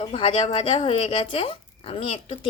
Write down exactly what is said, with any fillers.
ভাজা ভাজা হয়ে গেছে, আমি একটু